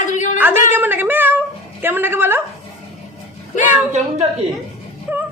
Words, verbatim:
আদুরি কেমন লাগে? ম্যাও কেমন লাগে বলো? ম্যাও কেমন লাগে?